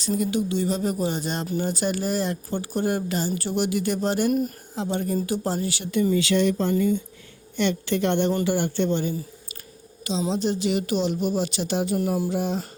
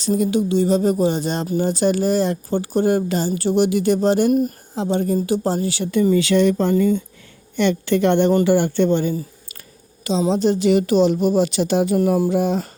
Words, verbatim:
কিন্তু দুইভাবে করা যায়। আপনারা চাইলে এক ফুট করে ধান চুকো দিতে পারেন, আবার কিন্তু পানির সাথে মিশিয়ে পানি এক থেকে আধা ঘন্টা রাখতে পারেন। তো আমাদের যেহেতু অল্প বাচ্চা, তার জন্য আমরা